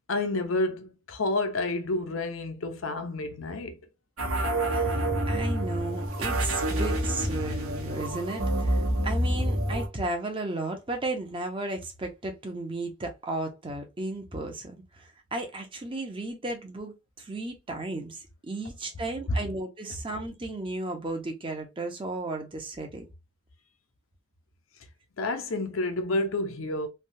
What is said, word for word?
I never thought I'd do run into fam midnight. I know, it's bit surreal, isn't it? I mean, I travel a lot, but I never expected to meet the author in person. I actually read that book three times. Each time I notice something new about the characters or the setting. That's incredible to hear.